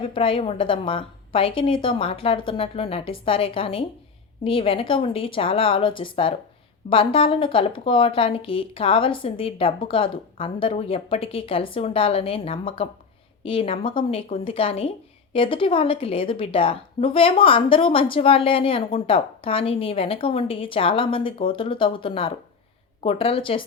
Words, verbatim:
అభిప్రాయం ఉండదమ్మా. పైకి నీతో మాట్లాడుతున్నట్లు నటిస్తారే కానీ నీ వెనుక ఉండి చాలా ఆలోచిస్తారు. బంధాలను కలుపుకోవటానికి కావలసింది డబ్బు కాదు, అందరూ ఎప్పటికీ కలిసి ఉండాలనే నమ్మకం. ఈ నమ్మకం నీకుంది కానీ ఎదుటి వాళ్ళకి లేదు బిడ్డ. నువ్వేమో అందరూ మంచివాళ్లే అని అనుకుంటావు, కానీ నీ వెనుక ఉండి చాలామంది గోతులు తవ్వుతున్నారు, కుట్రలు చేస్తున్నారు.